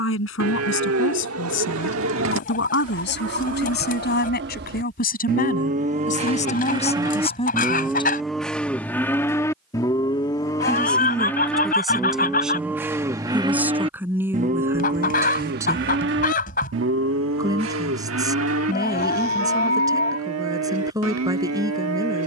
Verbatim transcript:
And from what Mister Horsfall said, there were others who thought in so diametrically opposite a manner as the Mister Morrison he spoke about. And as he looked with this intention, he was struck anew with her great beauty. Glynthists, nay, even some of the technical words employed by the eager Miller